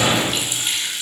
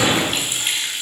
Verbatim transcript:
(no speech)